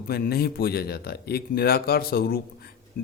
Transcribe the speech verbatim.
में नहीं पूजा जाता। एक निराकार स्वरूप